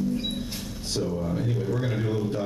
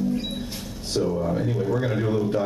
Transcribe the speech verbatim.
So uh, anyway, we're going to do a little